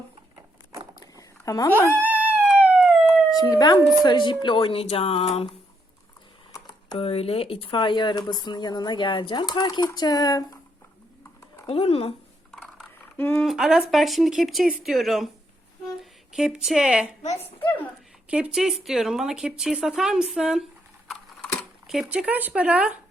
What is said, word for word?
Tamam mı? Şimdi ben bu sarı jiple oynayacağım. Böyle itfaiye arabasının yanına geleceğim. Park edeceğim. Olur mu? Hmm, Aras bak şimdi kepçe istiyorum. Hı. Kepçe. Bastı mı? Kepçe istiyorum. Bana kepçeyi satar mısın? Kepçe kaç para?